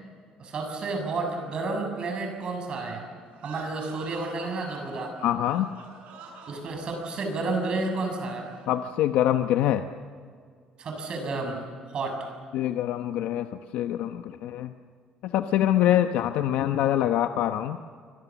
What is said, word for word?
सबसे हॉट गर्म प्लेनेट कौन सा है? हमारा जो सूर्यमंडल है ना जो पूरा, हाँ हाँ, उसमें सबसे गर्म ग्रह कौन सा है? सबसे गर्म ग्रह, सबसे गर्म हॉट, सबसे गर्म ग्रह, सबसे गर्म ग्रह, सबसे गर्म ग्रह जहाँ तक मैं अंदाजा लगा पा रहा हूँ